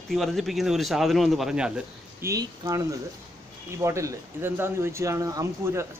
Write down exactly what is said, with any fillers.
തീ വർദ്ധിപ്പിക്കുന്ന ഒരു സാധനം എന്ന് പറഞ്ഞാൽ ഈ കാണുന്നത് ഈ ബോട്ടിലിൽ ഇതെന്താണെന്ന് ചോദിച്ചാണ് അംകൂര